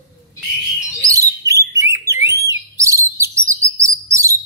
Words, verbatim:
(no speech)